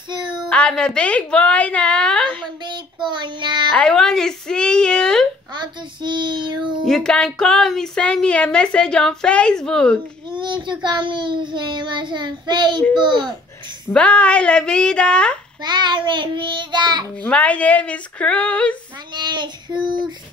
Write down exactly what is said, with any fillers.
Two. I'm a big boy now. I'm a big boy now. I want to see you. I want to see you. You can call me, send me a message on Facebook. You need to call me and send a message on Facebook. Bye, La Vida. Bye, La Vida. My name is Cruz. My name is Cruz.